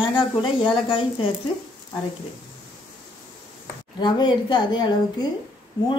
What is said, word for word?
தேங்காய் கூட ஏலக்காயும் சேர்த்து அரைக்கிறேன். ரவை எடுத்து அதே அளவுக்கு மூணு